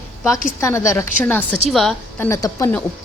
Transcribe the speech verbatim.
ಪಾಕಿಸ್ತಾನದ ರಕ್ಷಣಾ ಸಚಿವ ತನ್ನ ತಪ್ಪನ್ನು